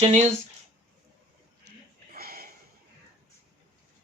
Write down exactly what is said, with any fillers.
is